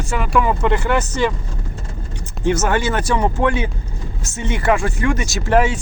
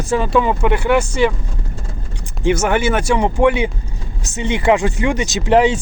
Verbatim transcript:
Це на тому перехресті. І взагалі на цьому полі в селі, кажуть люди, чіпляється